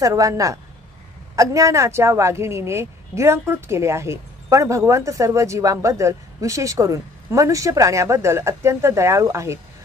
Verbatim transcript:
सर्वांना अज्ञानाच्या वाघिणीने गिळंकृत केले आहे. पण भगवंत सर्व जीवांबद्दल, विशेष करून मनुष्य प्राण्याबद्दल अत्यंत दयाळू आहेत.